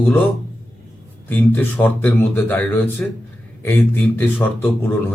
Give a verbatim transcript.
গুলো তিনটে শর্তের মধ্যে দাঁড়িয়ে রয়েছে। এই তিনটে শর্ত পূরণ